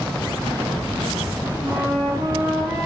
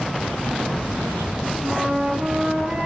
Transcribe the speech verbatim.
(no speech)